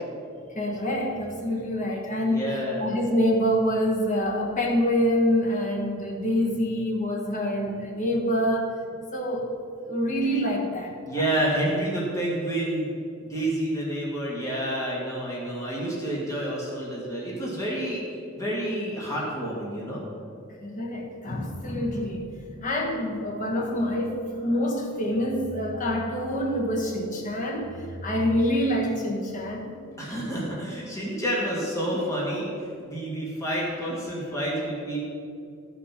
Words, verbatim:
Correct, absolutely right. And uh, Yeah. his neighbor was uh, a penguin, and Daisy was her neighbor. So, really like that. Yeah, Henry the Penguin, Daisy the neighbor. Yeah, I know, I know. I used to enjoy Oswald as well. It was very, very heartwarming, you know? Correct, absolutely. And one of my f- most famous uh, cartoon was Shin Chan. I really liked Shin Chan. Shinchan was so funny. The the fight, constant fights between